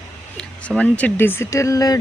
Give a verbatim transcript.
so మంచి digital